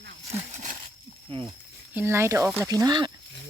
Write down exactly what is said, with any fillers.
เห็นไรเดี๋ยวออกแล้วพี่น้อง